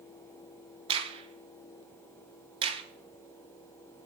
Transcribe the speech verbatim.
(no speech)